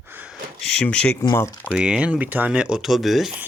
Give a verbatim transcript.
Şimşek McQueen, bir tane otobüs.